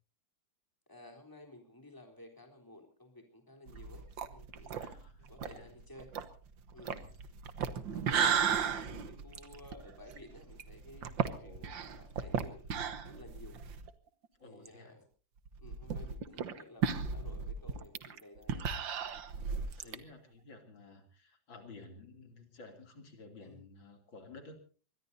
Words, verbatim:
À, hôm nay mình cũng đi làm về khá là muộn, công việc cũng khá là nhiều ấy, cho nên cũng có thời gian đi chơi. Ừm. Mình đi chơi ở cái khu, ơ, ở bãi biển á, mình thấy cái tàu đánh cá rất là nhiều. Thì, à, ừm, hôm nay mình cũng muốn biết là mình trao đổi với cậu về cái chủ đề này. Thấy là cái việc mà ở biển, trời không chỉ là biển, ờ, của đất nước